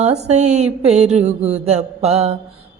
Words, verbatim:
ஆசை பெருகுதப்பா